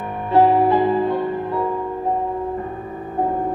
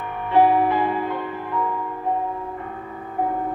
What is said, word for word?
(no speech)